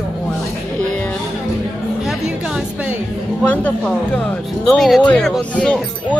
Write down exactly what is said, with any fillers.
Oil. Yeah. How have you guys been? Wonderful. Good. No it's been a terrible oil. year. So